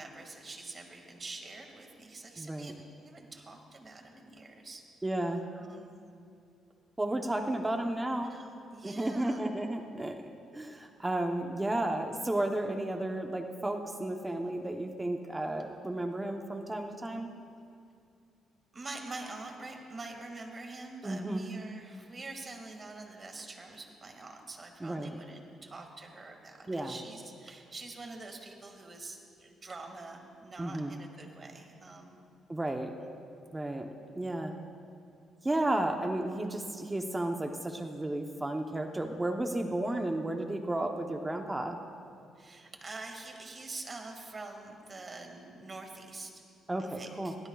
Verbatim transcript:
remember, since she's never even shared with me. Because like I said, we Right. haven't, we haven't talked about him in years. Yeah. Um, Well, we're talking about him now. yeah. Um, yeah. So, are there any other like folks in the family that you think uh, remember him from time to time? My my aunt right might remember him, but we Hmm. are we are sadly not on the best terms with my aunt, so I probably Right. wouldn't talk to her about it. Yeah. She's she's one of those people who is drama, not in a Hmm. good way. Um, Right. Right. Yeah. Yeah. I mean, he just he sounds like such a really fun character. Where was he born, and where did he grow up with your grandpa? uh, he he's uh, from the Northeast, I Okay. think. Cool.